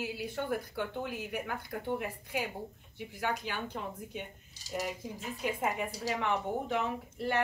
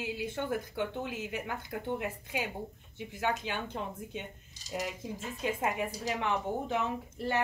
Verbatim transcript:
Les choses de tricoto, les vêtements tricoto restent très beaux. J'ai plusieurs clientes qui ont dit que, euh, qui me disent que ça reste vraiment beau. Donc, la